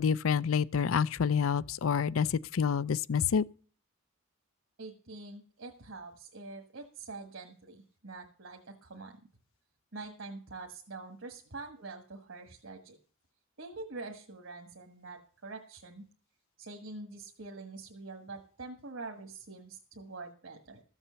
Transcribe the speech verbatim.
different later actually helps, or does it feel dismissive? I think it helps if it's said gently, not like a command. Nighttime thoughts don't respond well to harsh logic. They need reassurance and not correction. Saying this feeling is real but temporary seems to work better.